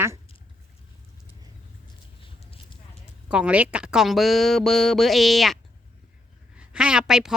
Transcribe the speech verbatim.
กล่องเล็กอะกล่องเบอร์เบอร์เบอร์เออะให้เอาไปพอ